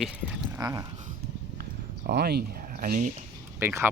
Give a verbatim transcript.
อ่าอ๋ออันนี้เป็นคา